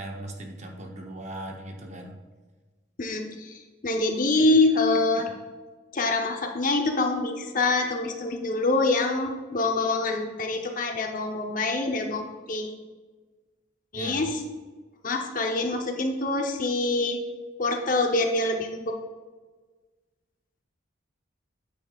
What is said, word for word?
Kayak mesti dicampur duluan gitu kan. Hmm. Nah, jadi uh, cara masaknya itu kamu bisa tumis-tumis dulu yang bawang-bawangan. Tadi itu kan ada bawang bombay, ada bawang putih. Ya. Tumis, sama sekalian masukin tuh si wortel biar dia lebih empuk.